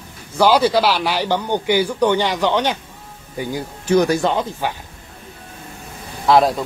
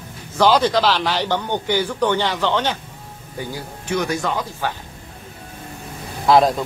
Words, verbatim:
Rõ thì các bạn hãy bấm ok giúp tôi nha, rõ nha. Hình như chưa thấy rõ thì phải. À đợi tôi